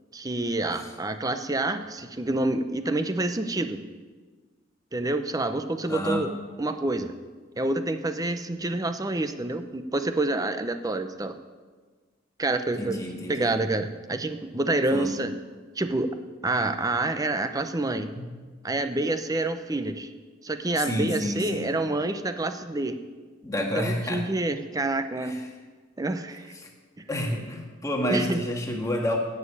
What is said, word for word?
que a, a classe A se tinha que nome, e também tinha que fazer sentido. Entendeu? Sei lá, vamos supor que você botou ah. uma coisa. E a outra tem que fazer sentido em relação a isso, entendeu? Não pode ser coisa aleatória e tal. Cara, foi, foi entendi, entendi. pegada, cara. Aí tinha que botar herança. Hum. Tipo, a, a A era a classe mãe. Aí a B e a C eram filhos. Só que a sim, B e a C sim. eram mães da classe D. Da classe D. Caraca, mano. Pô, mas você já chegou a dar